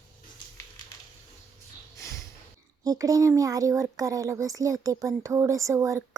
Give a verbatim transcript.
इकडे ना मी आरी वर्क करायला बसले होते, पण थोडंसं वर्क